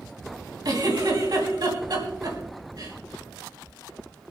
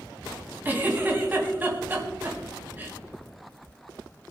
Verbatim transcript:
(no speech)